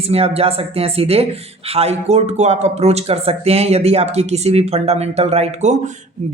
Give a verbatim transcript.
इसमें आप जा सकते हैं, सीधे हाई कोर्ट को आप अप्रोच कर सकते हैं यदि आपकी किसी भी फंडामेंटल राइट को